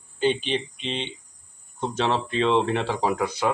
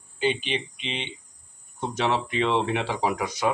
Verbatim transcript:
এটি একটি খুব জনপ্রিয় অভিনেতার কণ্ঠস্বর।